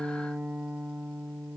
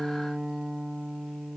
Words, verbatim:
(no speech)